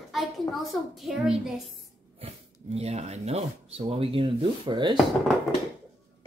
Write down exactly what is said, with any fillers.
I can also carry mm. this. Yeah, I know. So what are we gonna do first?